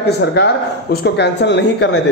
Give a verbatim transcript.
कि सरकार उसको कैंसिल नहीं करने देती।